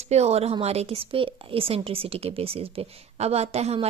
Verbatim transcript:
पे और हमारे किस पे, इसेंट्रिसिटी के बेसिस पे। अब आता है हमारे